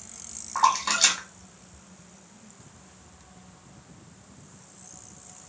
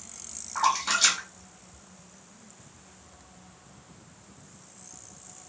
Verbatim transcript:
(no speech)